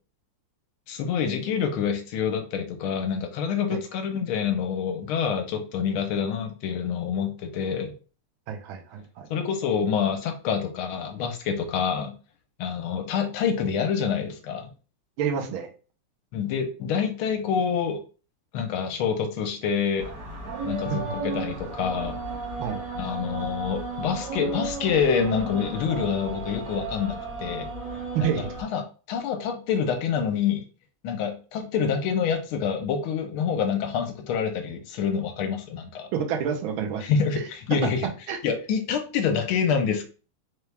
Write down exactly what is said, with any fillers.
すごい持久力が必要だったりとか、なんか体がぶつはい。かるみたいなのがちょっと苦手だなっていうのを思ってて、はいはいはいはい。それこそまあサッカーとかバスケとか、あの、た体育でやるじゃないですか。やりますね。で、大体こう、なんか衝突して、なんかずっこけたりとか、はい。あの、バスケ、バスケなんかもルールが僕よくわかんなくて、なんかただ、ただ立ってるだけなのに、なんか立ってるだけのやつが僕の方がなんか反則取られたりするの分かりますなんか。わかります、わかります。いやいやいや、いや、い立ってただけなんです